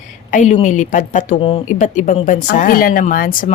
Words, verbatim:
ay lumilipad patungong iba't ibang bansa. Ang ilan naman sa